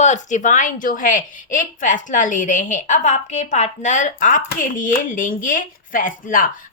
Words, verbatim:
Universe divine जो है एक फैसला ले रहे हैं। अब आपके पार्टनर आपके लिए लेंगे फैसला।